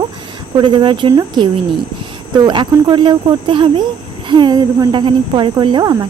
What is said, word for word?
করে দেওয়ার জন্য কেউই নেই। তো এখন করলেও করতে হবে, হ্যাঁ দু ঘন্টাখানিক পরে করলেও আমাকে